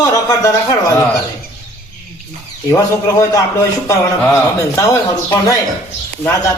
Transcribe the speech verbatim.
રખડતા રખડવા એવા છોકરો હોય તો આપણે શું કરવાના? મેલતા હોય ખરું પણ નહીં ના